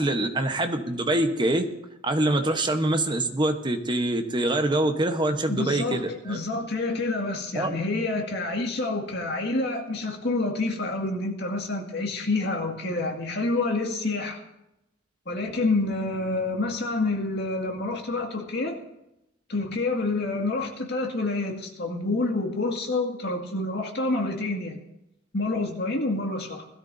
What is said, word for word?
انا حابب دبي كايه. عارف لما تروح شرم مثلا اسبوع ت- ت- تغير جو كده، هو انا شايف دبي كده، بالظبط فاهم؟ بالظبط، هي كده. بس يعني اه. هي كعيشة وكعيلة مش هتكون لطيفة أوي إن أنت مثلا تعيش فيها أو كده، يعني حلوة للسياحة. ولكن آه، مثلا ال- لما رحت بقى تركيا، تركيا بال... أنا رحت ثلاث ولايات: اسطنبول وبورصة وطرابزون. رحتها مرتين يعني، مرة أسبوعين ومرة شهر.